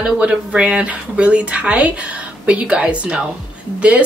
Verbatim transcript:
I would have ran really tight, but you guys know this